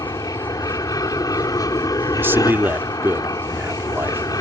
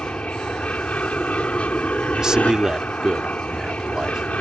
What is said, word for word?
He simply led. Good. Happy wife.